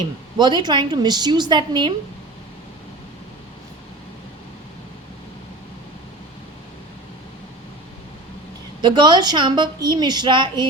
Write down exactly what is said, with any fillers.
Were they trying to misuse that name? The girl Shambhav E. Mishra is